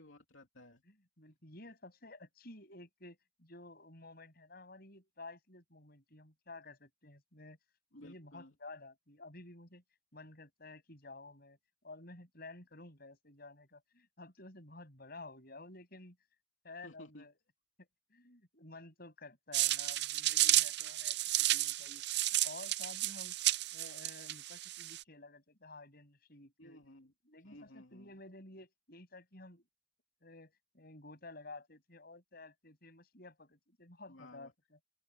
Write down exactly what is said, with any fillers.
बहुत रहता है। बिल्कुल, ये सबसे अच्छी एक जो मोमेंट है ना हमारी ये प्राइसलेस मोमेंट थी, हम क्या कह सकते हैं इसमें, मुझे बहुत बिल्कुल। याद आती है। अभी भी मुझे मन करता है कि जाऊँ मैं और मैं प्लान करूँगा ऐसे जाने का। अब तो वैसे बहुत बड़ा हो गया हूँ लेकिन ख़ैर अब मन तो करता है ना, अब ज़िंदगी है तो हमें अच्छे से जीनी चाहिए। और साथ में हम अ अ, लुका-छिपी भी खेला करते थे, हाइड एंड सीक, हुँ, हुँ। लेकिन हुँ, सबसे हुँ, प्रिय हुँ। मेरे लिए यही था कि हम अ अ, गोता लगाते थे और तैरते थे, मछलियाँ पकड़ते थे, बहुत वाह, मज़ा वाह! आता था।